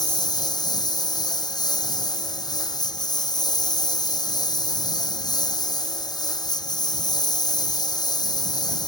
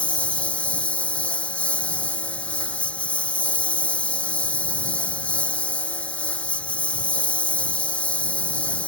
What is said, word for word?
(no speech)